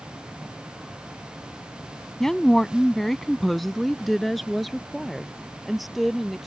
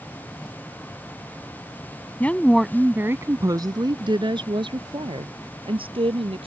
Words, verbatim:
Young Wharton very composedly did as was required, and stood in